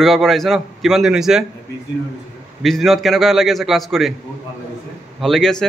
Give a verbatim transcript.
পৰীক্ষা কৰাইছে ন কিমান দিন হৈছে বিশ দিন হৈছে বিশ দিনত কেনেকুৱা লাগি আছে ক্লাছ কৰি বহুত ভাল লাগিছে ভাল লাগি আছে